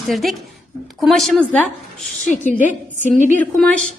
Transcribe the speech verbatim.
Kumaşımız da şu şekilde simli bir kumaş.